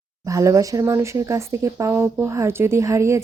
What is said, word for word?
ভালোবাসার মানুষের কাছ থেকে পাওয়া উপহার যদি হারিয়ে